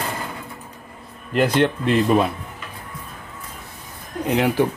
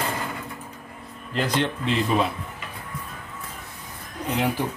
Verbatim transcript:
dia siap dibeban. Ini untuk